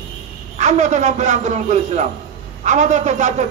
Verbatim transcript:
আমরা তো নব্বই আন্দোলন করেছিলাম, আমাদের তো জাতীয়